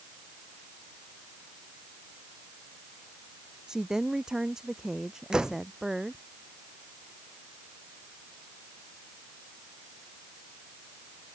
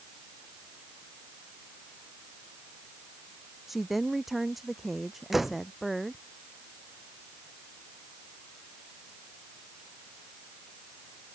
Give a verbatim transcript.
She then returned to the cage and said, "Bird,